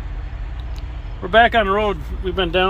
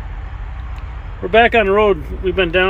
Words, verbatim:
We're back on the road. We've been down